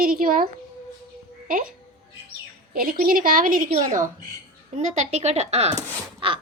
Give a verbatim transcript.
ഇരിക്കുവാ ഏ എലിക്കുഞ്ഞിന് കാവലിരിക്കുവാന്നോ? ഇന്ന് തട്ടിക്കോട്ട് ആ ആ